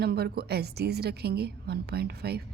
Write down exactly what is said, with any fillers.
Number को as D as रखेंगे one point five.